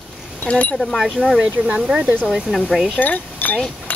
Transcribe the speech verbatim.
And then for the marginal ridge, remember there's always an embrasure, right?